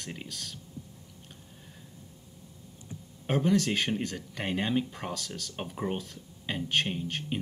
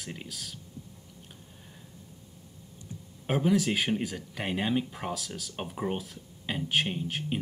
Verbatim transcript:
cities. Urbanization is a dynamic process of growth and change in